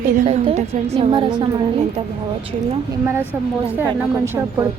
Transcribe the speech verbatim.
విధంగా ఉంటాయి ఫ్రెండ్స్. నిమ్మరసం ఎంత బాగా వచ్చిందో. నిమ్మరసం పోస్తే అన్నం మంచిగా పొడి